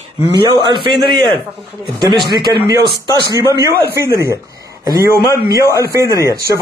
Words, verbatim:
مية وألفين ريال. الدمج اللي كان مية وستاش اليوم مية وألفين ريال، اليوم مية وألفين ريال. شوف